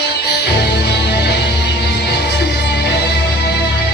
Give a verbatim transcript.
(no speech)